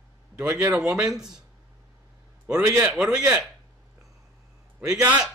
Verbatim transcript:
Do I get a woman's? What do we get? What do we get? We got